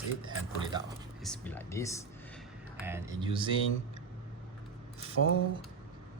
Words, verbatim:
it and pull it out. It's be like this, and in using four